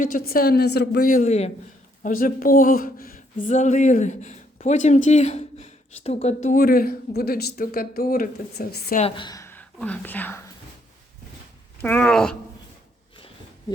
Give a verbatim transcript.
Оце не зробили, а вже пол залили. Потім ті штукатури будуть штукатурити це все. Ой, бля.